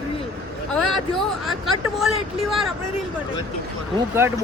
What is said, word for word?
હવે આ જો આ કટ બોલ એટલી વાર આપણે રીલ બને હું કટ